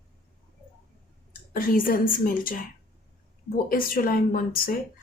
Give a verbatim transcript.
reasons मिल जाए, वो इस जुलाई मंथ से